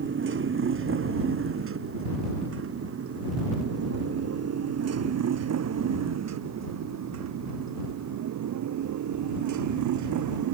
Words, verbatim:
(no speech)